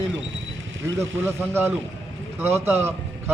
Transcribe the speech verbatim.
వివిధ కుల సంఘాలు తర్వాత